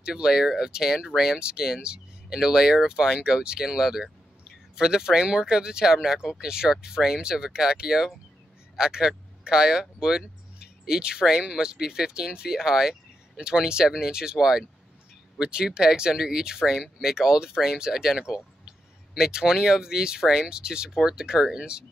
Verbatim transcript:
layer of tanned ram skins and a layer of fine goatskin leather. For the framework of the tabernacle, construct frames of acacia, acacia wood. Each frame must be fifteen feet high and twenty-seven inches wide. With two pegs under each frame, make all the frames identical. Make twenty of these frames to support the curtains